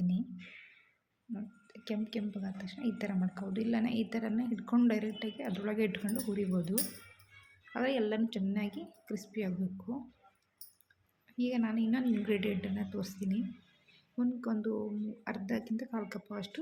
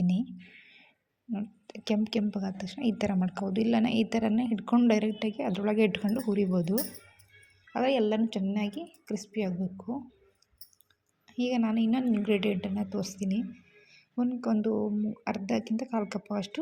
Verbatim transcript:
ಕೆಂಪು ಕೆಂಪಗಾದ ತಕ್ಷಣ ಈ ಥರ ಮಾಡ್ಕೋಬೋದು. ಇಲ್ಲನ ಈ ಥರನೇ ಇಟ್ಕೊಂಡು ಡೈರೆಕ್ಟಾಗಿ ಅದರೊಳಗೆ ಇಟ್ಕೊಂಡು ಹುರಿಬೋದು. ಆಗ ಎಲ್ಲನೂ ಚೆನ್ನಾಗಿ ಕ್ರಿಸ್ಪಿ ಆಗಬೇಕು. ಈಗ ನಾನು ಇನ್ನೊಂದು ಇಂಗ್ರೀಡಿಯೆಂಟನ್ನು ತೋರಿಸ್ತೀನಿ. ಒಂದು ಒಂದು ಅರ್ಧಕ್ಕಿಂತ ಕಾಲು ಕಪ್ ಅಷ್ಟು